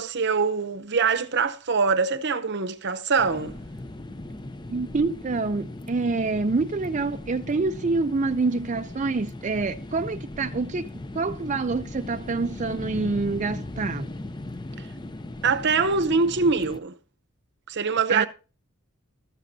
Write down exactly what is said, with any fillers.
se eu viajo para fora, você tem alguma indicação? Então, é muito legal. Eu tenho sim algumas indicações. É, como é que tá? O que, qual que é o valor que você está pensando em gastar? Até uns vinte mil. Seria uma viagem